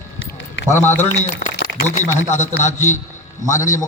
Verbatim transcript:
परम आदरणीय योगी महंत आदित्यनाथ जी, माननीय